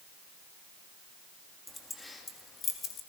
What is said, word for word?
(no speech)